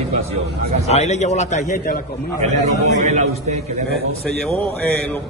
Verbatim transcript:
Ahí le llevó la tarjeta a la comida. ¿Qué le robó él a usted? ¿Qué le robó? Se llevó eh, los